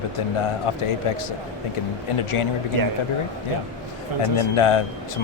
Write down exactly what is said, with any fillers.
But then uh, off to Apex, I think in end of January, beginning yeah, of February. Yeah. yeah. And then uh, some